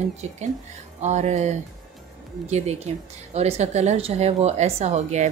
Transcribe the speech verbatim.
Chicken. और ये देखें, और इसका कलर जो है वो ऐसा हो गया है।